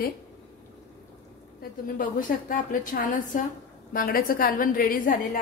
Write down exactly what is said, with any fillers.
तर तुम्ही बघू शकता आपलं छान असं बांगड्याचं कालवण रेडी झालेलं आहे।